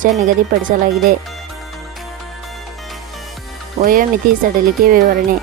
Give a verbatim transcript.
ನಿಗದಿಪಡಿಸಲಾಗಿದೆ. ವಯೋಮಿತಿ ಸಡಿಲಿಕೆ ವಿವರಣೆ